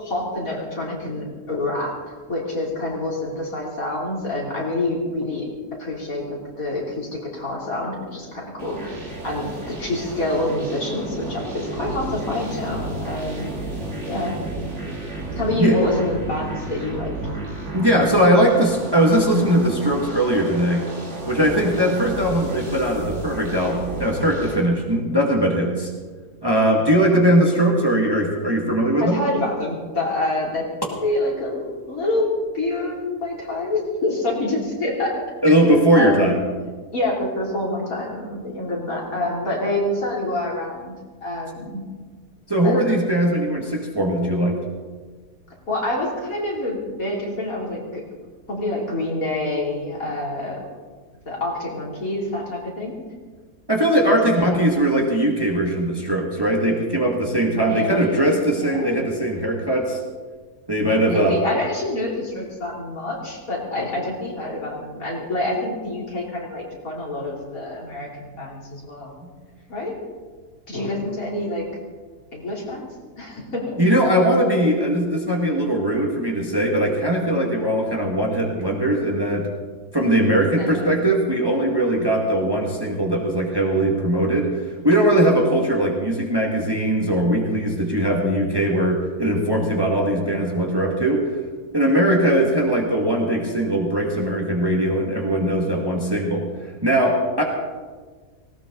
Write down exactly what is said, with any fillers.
pop and electronic and rap, which is kind of all synthesized sounds, and I really, really appreciate like, the acoustic guitar sound, which is kind of cool, and the true skill of musicians, which is quite hard to find now. Um, yeah. How about you? What were some of the bands that you liked? Yeah, so I like this. I was just listening to The Strokes earlier today, which I think that first album they put out is a perfect album, you know, start to finish, nothing but hits. Uh, do you like the band The Strokes, or are you, are you familiar with I've them? I've heard about them, but uh, they're like a little beyond my time. Sorry to say that. A little before your time. Yeah, before my time, a bit younger than that. Uh, but they certainly were around. Um, so, who were these bands when you were in sixth form that you liked? Well, I was kind of a bit different. I was like probably like Green Day, uh, the Arctic Monkeys, that type of thing. I feel like Arctic Monkeys were like the U K version of the Strokes, right? They came up at the same time. They kind of dressed the same. They had the same haircuts. They might have. Really? Uh, I don't actually know the Strokes that much, but I, I definitely heard about them. And like I think the U K kind of like took on a lot of the American bands as well, right? Did you listen to any like English bands? You know, I want to be, and this, this might be a little rude for me to say, but I kind of feel like they were all kind of one-hit wonders in that from the American perspective, we only really got the one single that was like heavily promoted. We don't really have a culture of like music magazines or weeklies that you have in the U K where it informs you about all these bands and what they're up to. In America, it's kind of like the one big single breaks American radio and everyone knows that one single. Now, I,